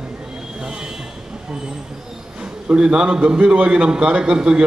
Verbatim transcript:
ನೋಡಿ, ನಾನು ಗಂಭೀರವಾಗಿ ನಮ್ಮ ಕಾರ್ಯಕರ್ತರಿಗೆ